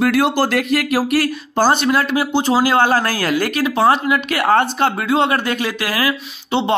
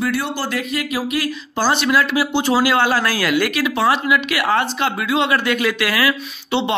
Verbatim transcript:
video को देखिए क्योंकि पांच मिनट में कुछ होने वाला नहीं है, लेकिन पांच मिनट के आज का वीडियो अगर देख लेते हैं तो